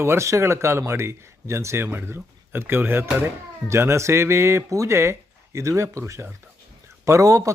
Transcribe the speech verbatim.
ವರ್ಷಗಳ ಕಾಲ ಮಾಡಿ ಜನಸೇವೆ ಮಾಡಿದರು. ಅದಕ್ಕೆ ಅವ್ರು ಹೇಳ್ತಾರೆ, ಜನಸೇವೆ ಪೂಜೆ ಇದುವೇ ಪುರುಷಾರ್ಥ. ಪರೋಪ